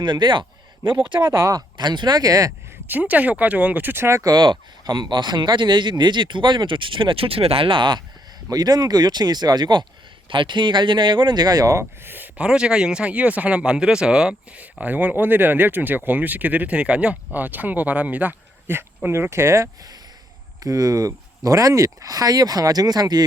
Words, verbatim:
있는데요. 너무 복잡하다. 단순하게 진짜 효과 좋은 거 추천할 거 한 한 가지 내지 내지 두 가지만 좀 추천해 추천해 달라. 뭐 이런 그 요청이 있어가지고 달팽이 관련해서는 제가요 바로 제가 영상 이어서 하나 만들어서 아 이건 오늘이나 내일쯤 제가 공유시켜 드릴 테니까요. 어, 참고 바랍니다. 예, 오늘 이렇게 그 노란잎 하이엽 항화 증상 뒤에